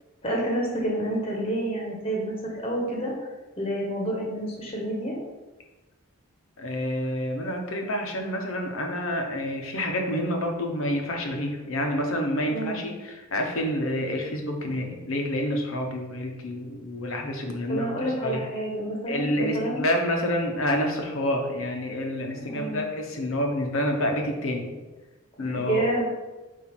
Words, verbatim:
سألت نفسك إن أنت ليه يعني سايب نفسك أوي كده لموضوع إدمان السوشيال ميديا؟ آآ، ما أنا قُلت لِك بقى عشان مثلًا أنا آآ، في حاجات مهمة برضه ما ينفعش ألغيها، يعني مثلًا ما إمم. ينفعش أقفّل الفيسبوك نهائي، ليه؟ لإن صحابي وعيلتي والأحداث طب المهمة أنا هاقول لك بتحصل على عليه. حاجة مثلًا مثلًا الإنستجرام مثلًا آآ، نفس الحوار، يعني الإنستجرام إمم. ده تحسّي إن هو بالنسبة لي أنا بقى بيتي التاني، اللي هو ياه!